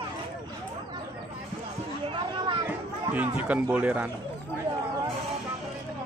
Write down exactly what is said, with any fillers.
Ini chicken boleran.